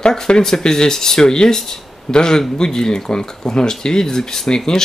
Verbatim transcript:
Так, в принципе, здесь все есть. Даже будильник, он, как вы можете видеть, записные книжки.